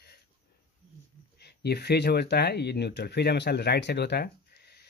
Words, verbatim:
ये फेज होता है, ये न्यूट्रल। फेज हमेशा राइट साइड होता है,